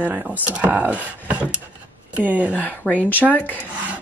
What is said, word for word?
Then I also have in Rain Check